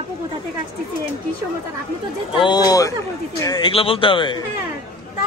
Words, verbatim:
আপু কোথা থেকে আসছেন, কি সমাচার? আপনি তো যে কথা বলতেছেন এগুলো বলতে হবে।